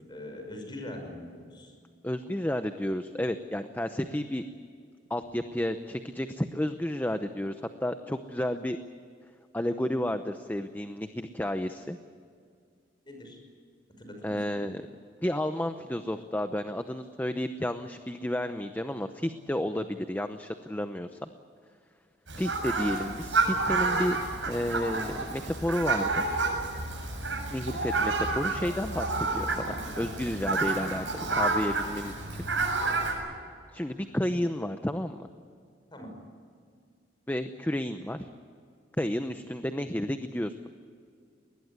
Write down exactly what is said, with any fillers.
e, özgür irade diyoruz. Özgür irade diyoruz. Evet, yani felsefi bir altyapıya çekeceksek özgür irade diyoruz. Hatta çok güzel bir alegori vardır sevdiğim, nehir hikayesi. Nedir? Hatırladın ee, mı? Bir Alman filozof daha, ben adını söyleyip yanlış bilgi vermeyeceğim ama Fichte olabilir yanlış hatırlamıyorsam. Fichte diyelim biz. Fichte'nin bir e, metaforu vardı. Nehir metaforu şeyden bahsediyor falan. Özgür iradeyle alakalı kavrayabilmemiz için. Şimdi bir kayığın var, tamam mı? Tamam. Ve küreğin var. Kayığın üstünde nehirde gidiyorsun.